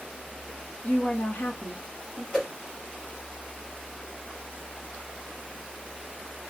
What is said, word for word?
You are now happy.